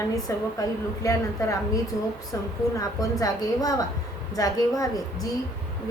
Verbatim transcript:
आणि सर्व काही लुटल्यानंतर आम्ही झोप संपून आपण जागे व्हावा जागे व्हावे. जी